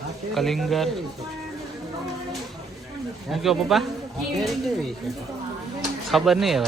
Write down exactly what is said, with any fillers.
कलिंगर. મૂક્યો પપ્પા? ખબર નહીં હવે.